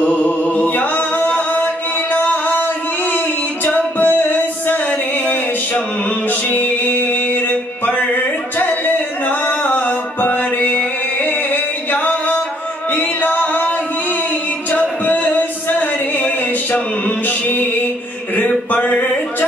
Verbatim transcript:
या इलाही जब सरे शमशीर पर चलना पड़े, या इलाही जब सरे शमशीर पर